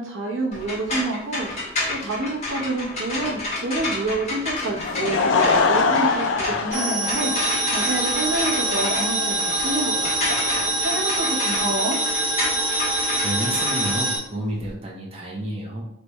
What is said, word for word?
자유무역을 선호하고 또 다른 국가들은 보호무역을 선택할지 되게 궁금했는데 자세하게 설명해줘서 다음 주에 설명해볼게요. 설명해줘서 고마워. 네, 말씀이요. 도움이 되었다니 다행이에요.